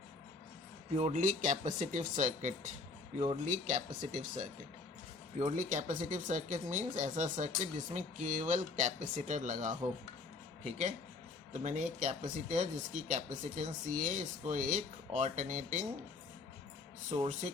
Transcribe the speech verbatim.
purely capacitive circuit. Purely capacitive circuit. Purely capacitive circuit means ऐसा circuit जिसमें केवल capacitor लगा हो, ठीक है। तो मैंने एक कैपेसिटर जिसकी कैपेसिटेंस सी है, इसको एक ऑल्टरनेटिंग सोर्स से